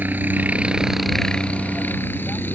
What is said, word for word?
(no speech)